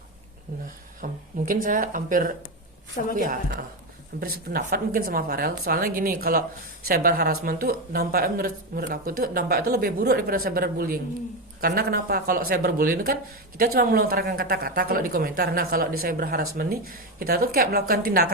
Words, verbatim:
Nah, mungkin saya hampir sama ya, hampir sependapat mungkin sama Farel. Soalnya gini, kalau cyber harassment tuh dampaknya menurut menurut aku tuh dampaknya itu lebih buruk daripada cyberbullying. Hmm. Karena kenapa? Kalau cyberbullying itu kan kita cuma melontarkan kata-kata kalau di komentar. Nah, kalau di cyber harassment nih kita tuh kayak melakukan tindakan